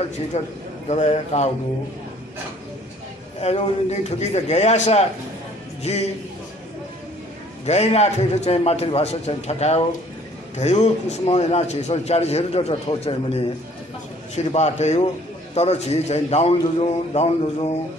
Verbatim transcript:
진짜 그래 가고 에로는 저기가 개야사 지 개나 퇴소제 마트에 와서 전 착하고 대우 구스모나 지설 자리 제대로 토 때문에 시리바 대우 떨어지 제 다운로드 다운로드